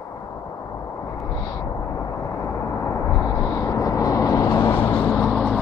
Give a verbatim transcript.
(no speech)